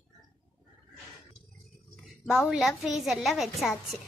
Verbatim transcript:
பவுலில் ஃப்ரீசரில் வச்சாச்சு.